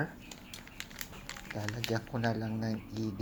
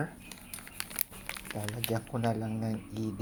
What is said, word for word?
lalagyan ko na lang ng E D